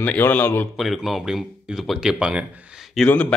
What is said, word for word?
என்ன எவ்வளோ நாள் ஒர்க் பண்ணியிருக்கணும் அப்படின்னு இது கேட்பாங்க. இது வந்து